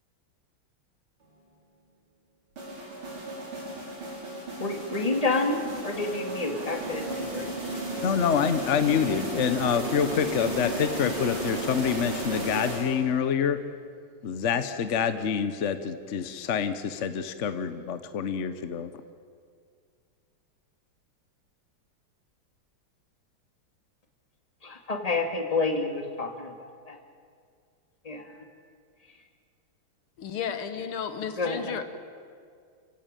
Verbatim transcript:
Were, were you done, or did you mute? I couldn't remember. No, no, I, I muted. And uh, real quick, uh, that picture I put up there, somebody mentioned the God gene earlier. That's the God genes that the, the scientists had discovered about twenty years ago. Okay, I think the lady was talking about that. Yeah. Yeah, and you know, Miss Ginger,